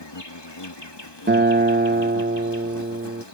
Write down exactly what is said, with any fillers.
(no speech)